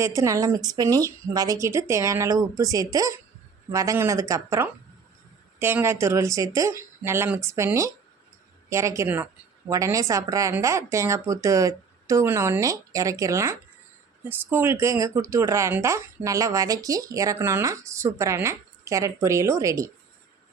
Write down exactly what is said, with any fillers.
சேர்த்து நல்லா மிக்ஸ் பண்ணி வதக்கிட்டு தேவையான அளவு உப்பு சேர்த்து வதங்கினதுக்கப்புறம் தேங்காய் துருவல் சேர்த்து நல்லா மிக்ஸ் பண்ணி இறக்கிடணும். உடனே சாப்பிட்றா இருந்தால் தேங்காய் பூ தூ தூவின உடனே இறக்கிடலாம். ஸ்கூலுக்கு இங்கே கொடுத்து விட்றா இருந்தால் நல்லா வதக்கி இறக்கணுன்னா சூப்பரான கேரட் பொரியலும் ரெடி.